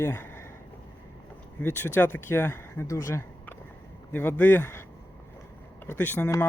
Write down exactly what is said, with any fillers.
Відчуття таке не дуже. І води практично немає.